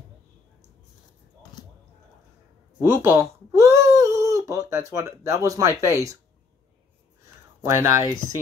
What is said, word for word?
Whoople. Whoople. That's what, that was my face when I seen